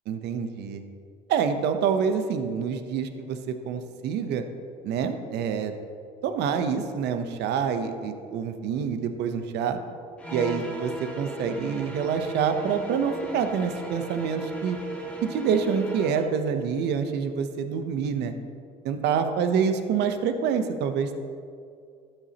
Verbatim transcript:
Entendi. É, então talvez, assim, nos dias que você consiga, né, eh, tomar isso, né, um chá e e um vinho e depois um chá, e aí você consegue relaxar pra pra não ficar tendo esses pensamentos que que te deixam inquietas ali antes de você dormir, né. Tentar fazer isso com mais frequência, talvez